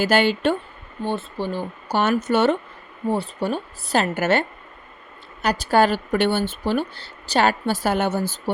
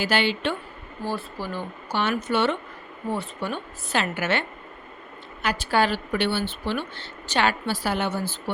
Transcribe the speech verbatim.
ಮೈದಾ ಹಿಟ್ಟು ಮೂರು spoon, cornflour ಮೂರು ಸ್ಪೂನು, ಸಣ್ಣ ರವೆ, ಅಚ್ಚ ಖಾರದ ಪುಡಿ ಒಂದು ಸ್ಪೂನು, ಚಾಟ್ ಮಸಾಲ ಒಂದು ಸ್ಪೂನು,